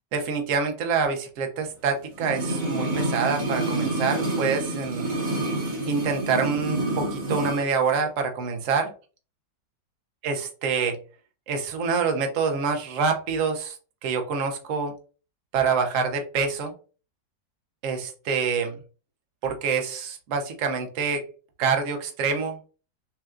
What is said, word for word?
Definitivamente la bicicleta estática es muy pesada para comenzar. Puedes em, intentar un poquito, una media hora para comenzar. Este es uno de los métodos más rápidos que yo conozco para bajar de peso, este, porque es básicamente cardio extremo.